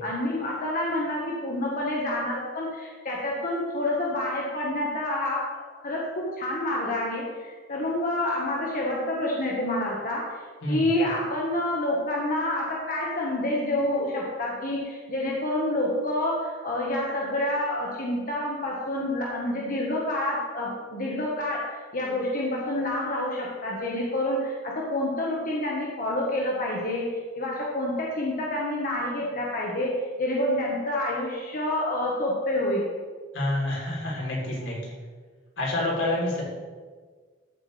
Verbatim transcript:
आणि मी असं नाही म्हणणार, की पूर्णपणे जाणार, पण त्याच्यातून थोडंसं बाहेर पडण्याचा हा खरंच खूप छान मार्ग आहे. तर मग अ, माझा शेवटचा प्रश्न आहे तुम्हाला असा, हं. की आपण अ, लोकांना असा काय संदेश देऊ शकता, की जेणेकरून लोकं अ, या सगळ्या अ, चिंतांपासून ला म्हणजे दीर्घकाळात अ, दीर्घकाळ या गोष्टींपासून लांब राहू शकतात. जेणेकरून असं कोणतं रुटीन त्यांनी फॉलो केलं पाहिजे किंवा अशा कोणत्या चिंता त्यांनी नाही घेतल्या पाहिजे, जेणेकरून त्यांचं आयुष्य अ, सोपे होईल? अ, नक्कीच, नक्की. अशा लोकांना मी स